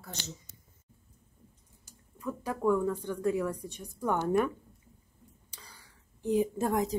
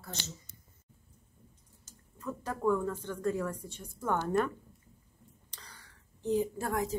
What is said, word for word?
покажу. Вот такое у нас разгорелось сейчас пламя. И давайте